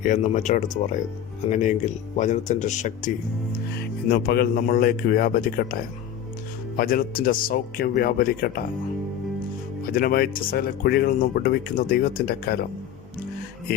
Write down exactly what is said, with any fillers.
എന്ന് മറ്റൊരിടത്ത് പറയുന്നു. അങ്ങനെയെങ്കിൽ വചനത്തിൻ്റെ ശക്തി ഇന്ന് പകൽ നമ്മളിലേക്ക് വ്യാപരിക്കട്ടെ. വചനത്തിൻ്റെ സൗഖ്യം വ്യാപരിക്കട്ടെ. വചനമയച്ച സകല കുഴികളിൽ നിന്നും വിടുവിക്കുന്ന ദൈവത്തിൻ്റെ കരം ഈ